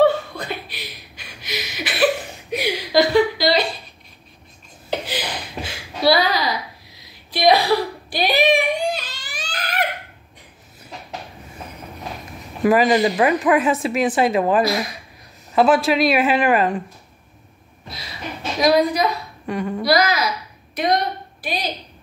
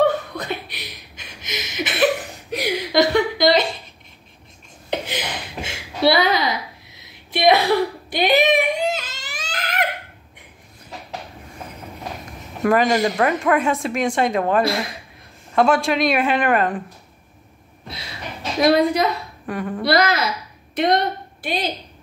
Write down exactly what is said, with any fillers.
ba triệu Miranda, the burnt part has to be inside the water. How about turning your hand around? Mm-hmm. One, two, three.